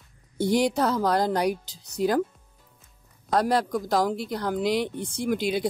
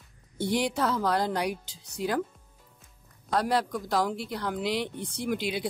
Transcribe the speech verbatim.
ये था हमारा नाइट सीरम। अब मैं आपको बताऊंगी कि हमने इसी मटेरियल के